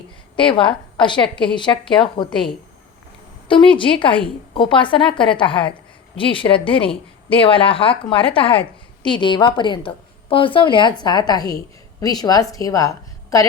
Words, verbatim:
तेव्हा अशक्यही शक्य होते. तुम्ही जी काही उपासना करत आहात, जी श्रद्धेने देवाला हाक मारत आहात, ती देवापर्यंत पोहोचवल्या जात आहे. विश्वास ठेवा, कारण